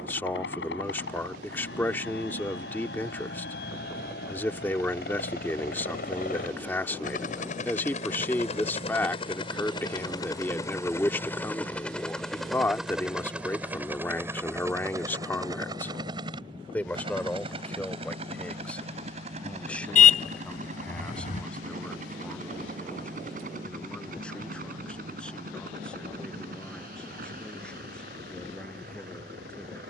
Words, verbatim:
saw, for the most part, expressions of deep interest, as if they were investigating something that had fascinated them. As he perceived this fact, it occurred to him that he had never wished to come to the war. He thought that he must break from the ranks and harangue his comrades. They must not all be killed like pigs. He was sure it would come to pass unless there were informed. And among the tree trunks, you could see dogs and waving lines, skirmishers, running hither and thither.